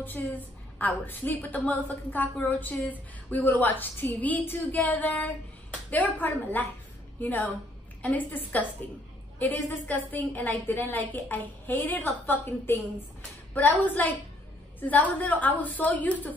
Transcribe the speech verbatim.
cockroaches. I would sleep with the motherfucking cockroaches. We would watch T V together. They were part of my life, you know, and it's disgusting. It is disgusting, and I didn't like it. I hated the fucking things. But I was like, since I was little, I was so used to